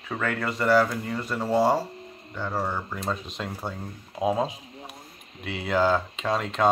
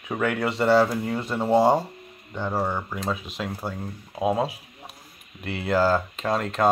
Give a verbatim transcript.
Two radios that I haven't used in a while that are pretty much the same thing almost. The uh, County Com